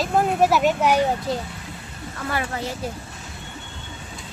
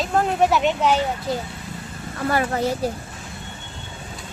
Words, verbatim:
mummy બધા ભેગા આવ્યા છે અમારા ભાઈ આજે